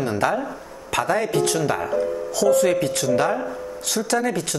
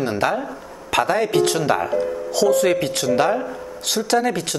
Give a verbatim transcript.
달, 바다에 비춘 달, 호수에 비춘 달, 술잔에 비춘